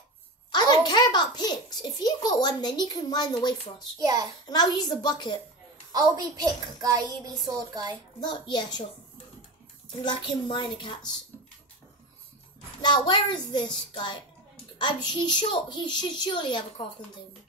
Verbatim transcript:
I don't I'll... care about picks. If you've got one, then you can mine the way for us. Yeah. And I'll use the bucket. I'll be pick guy, you be sword guy. No, yeah, sure. Like in Miner Cats. Now, where is this guy? Um, he, sure, he should surely have a crafting table.